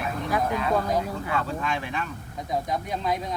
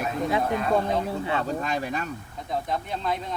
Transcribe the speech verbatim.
รับเป็นพวงในหนึ่งหาเป็นทายไปน้ำเขาจะจับเลี้ยงไม้